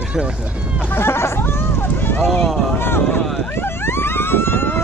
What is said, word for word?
Oh.